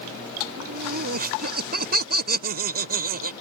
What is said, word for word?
(no speech)